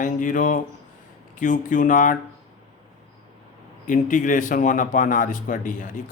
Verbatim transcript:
Sine zero Q Q naught integration one upon R square D R.